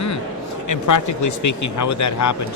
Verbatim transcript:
Mm. And practically speaking, how would that happen?